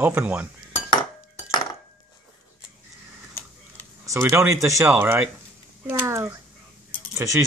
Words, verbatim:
Open one. So we don't eat the shell, right? No. Because she's